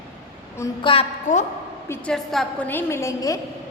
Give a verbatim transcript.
उनका आपको पिक्चर्स तो आपको नहीं मिलेंगे,